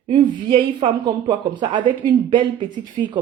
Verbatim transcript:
une vieille femme comme toi, comme ça, avec une belle petite fille comme